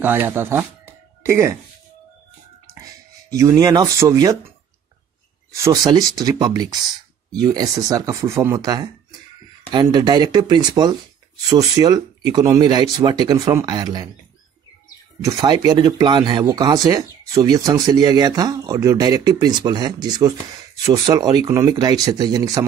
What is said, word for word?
कहा जाता था। ठीक है, union of Soviet socialist republics, USSR का फुल फॉर्म होता है। And the directive principle social economy rights were taken from Ireland. जो फाइव ईयर जो प्लान है वो कहाँ से, सोवियत संघ से लिया गया था। और जो डायरेक्टिव प्रिंसिपल है जिसको सोशल और इकोनॉमिक राइट्स है, यानी